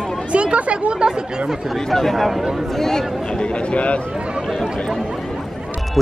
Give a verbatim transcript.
Cinco segundos y quince segundos. Sí. Vale, gracias.